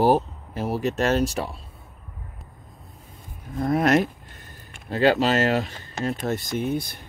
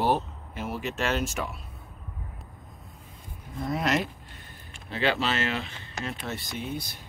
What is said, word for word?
bolt, and we'll get that installed. Alright, I got my uh, anti-seize